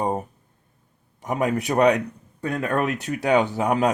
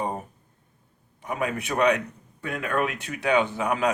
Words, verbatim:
So I'm not even sure if I put in the early two thousands. I'm not